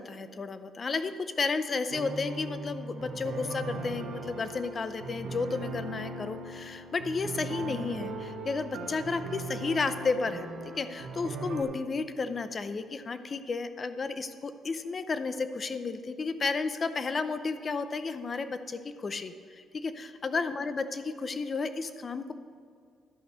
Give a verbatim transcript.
आता है थोड़ा बहुत। हालाँकि कुछ पेरेंट्स ऐसे होते हैं कि मतलब गु बच्चों को गुस्सा करते हैं, मतलब घर से निकाल देते हैं, जो तुम्हें करना है करो। बट ये सही नहीं है कि अगर बच्चा अगर आपके सही रास्ते पर है, ठीक है? तो उसको मोटिवेट करना चाहिए कि हाँ, ठीक है, अगर इसको इसमें करने से खुशी मिलती है, क्योंकि पेरेंट्स का पहला मोटिव क्या होता है कि हमारे बच्चे की खुशी, ठीक है? अगर हमारे बच्चे की खुशी जो है इस काम को